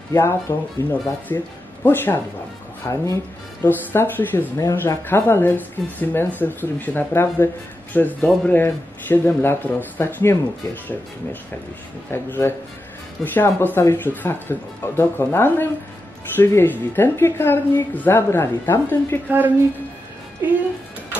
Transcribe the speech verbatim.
Ja tą innowację posiadłam, kochani, rozstawszy się z męża kawalerskim Siemensem, w którym się naprawdę przez dobre siedem lat rozstać nie mógł jeszcze, jak tu mieszkaliśmy. Także musiałam postawić przed faktem dokonanym. Przywieźli ten piekarnik, zabrali tamten piekarnik i